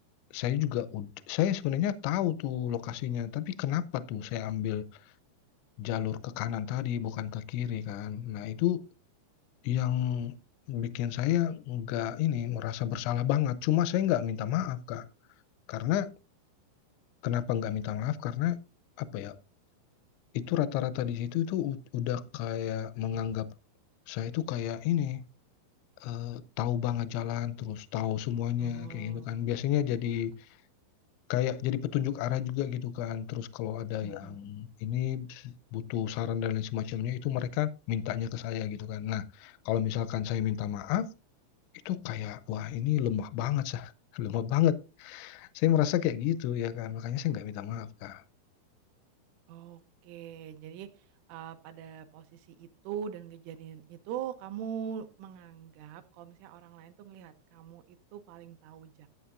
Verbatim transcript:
Saya juga ud saya sebenarnya tahu tuh lokasinya, tapi kenapa tuh saya ambil jalur ke kanan tadi, bukan ke kiri kan. Nah itu yang bikin saya nggak ini, merasa bersalah banget. Cuma saya nggak minta maaf, Kak. Karena kenapa nggak minta maaf, karena apa ya, itu rata-rata di situ itu ud udah kayak menganggap saya itu kayak ini, eee, tahu banget jalan, terus tahu semuanya kayak gitu kan. Biasanya jadi kayak jadi petunjuk arah juga gitu kan. Terus kalau ada yang ini butuh saran dan lain semacamnya, itu mereka mintanya ke saya gitu kan. Nah, kalau misalkan saya minta maaf, itu kayak, wah ini lemah banget sah lemah banget. Saya merasa kayak gitu ya kan, makanya saya nggak minta maaf, Kak. Oke, jadi, eee, pada posisi itu dan kejadian itu kamu menganggap kalau misalnya orang lain tuh ngelihat kamu itu paling tahu jalan.